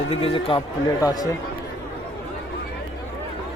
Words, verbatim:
এদিকে যে cup plate আছে।